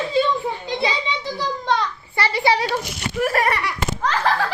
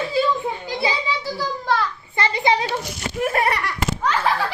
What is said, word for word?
Hindi ko, hindi na tutumba. Sabi-sabi ko.